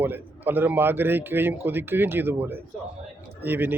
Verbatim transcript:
പോലെ പലരും ആഗ്രഹിക്കുകയും കൊതിക്കുകയും ചെയ്തതുപോലെ ഈ വിനീത്